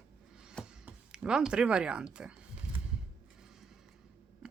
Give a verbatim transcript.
Вам три варіанти.